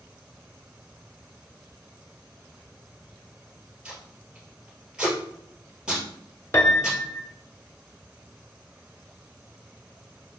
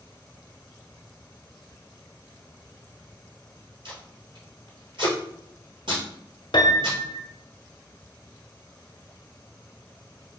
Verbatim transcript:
(no speech)